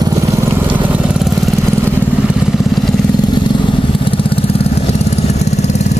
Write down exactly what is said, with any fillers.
(no speech)